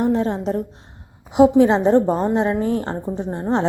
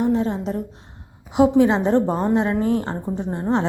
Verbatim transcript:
ఉన్నారు అందరూ. హోప్ మీరు అందరూ బాగున్నారని అనుకుంటున్నాను. అలా